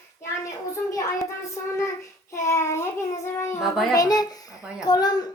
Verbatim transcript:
Yani uzun bir aradan sonra he, hepinize ben Baba beni kolum